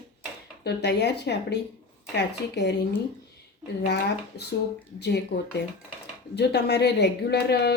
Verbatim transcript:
તો તૈયાર છે આપણી કાચી કેરીની રાબ સૂપ જે કોતે. જો તમારે રેગ્યુલર